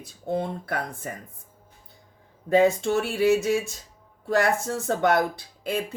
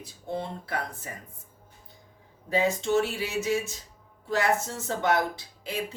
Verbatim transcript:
its own concerns. The story raises questions about ethics,